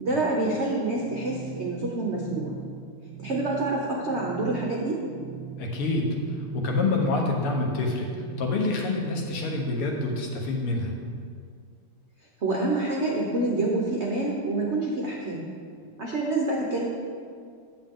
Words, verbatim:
ده بقى بيخلّي الناس تحس إن صوتهم مسموع. تحب بقى تعرف أكتر عن دور الحاجات دي؟ أكيد، وكمان مجموعات الدعم بتفرق. طب إيه اللي يخلّي الناس تشارك بجد وتستفيد منها؟ هو أهم حاجة يكون الجو فيه أمان وما يكونش فيه أحكام، عشان الناس بقى تتكلم